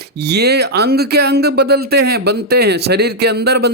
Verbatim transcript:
ये अंग के अंग बदलते हैं, बनते हैं, शरीर के अंदर बनते